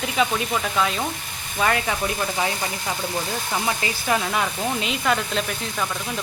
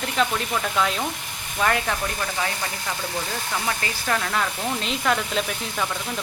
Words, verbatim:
கத்திரிக்காய் பொடி போட்ட காயும் வாழைக்காய் பொடி போட்ட காயும் பண்ணி சாப்பிடும்போது செம்ம டேஸ்ட்டாக நல்லாயிருக்கும். நெய் சாதத்தில் பிசைஞ்சு சாப்பிட்றதுக்கும் இந்த